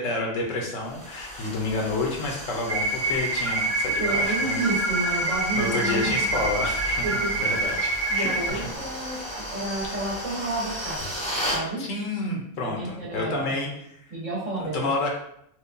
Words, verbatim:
Era depressão de domingo à noite, mas ficava bom porque tinha essa aqui embaixo. No outro dia tinha escola. Verdade. Sim, pronto. Eu também. Miguel falava.